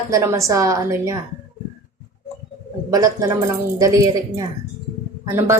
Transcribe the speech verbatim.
na naman sa ano niya. Nagbalat na naman ang daliri niya. Anong ba